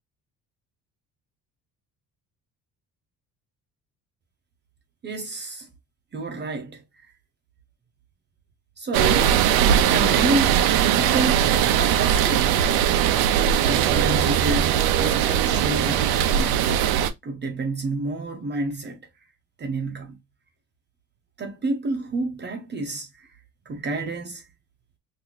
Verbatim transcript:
Yes, you are right. So, and many digital industries restaurant is shifting to depends in more mindset than income. The people who practice to guidance